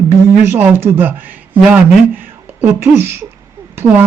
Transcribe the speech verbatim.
bin yüz altıda yani otuz puan